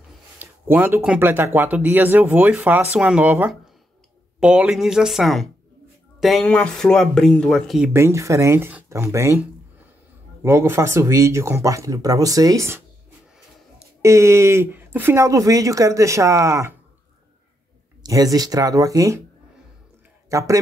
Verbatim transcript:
Quando completar quatro dias, eu vou e faço uma nova polinização. Tem uma flor abrindo aqui bem diferente também. Logo eu faço o vídeo, compartilho para vocês. E no final do vídeo eu quero deixar registrado aqui a